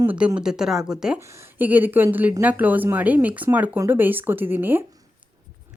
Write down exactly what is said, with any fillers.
ಮುದ್ದೆ ಮುದ್ದೆ ಥರ ಆಗುತ್ತೆ. ಈಗ ಇದಕ್ಕೆ ಒಂದು ಲಿಡ್ನ ಕ್ಲೋಸ್ ಮಾಡಿ ಮಿಕ್ಸ್ ಮಾಡಿಕೊಂಡು ಬೇಯಿಸ್ಕೊತಿದ್ದೀನಿ.